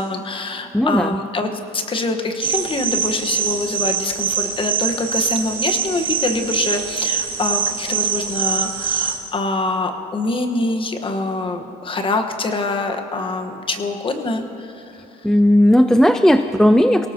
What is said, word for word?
Ну да. Ам, а вот скажи, вот какие комплименты больше всего вызывают дискомфорт? Это только касаемо внешнего вида, либо же а, каких-то, возможно, а, умений, а, характера, а, чего угодно? М, ну, ты знаешь, нет, про умения,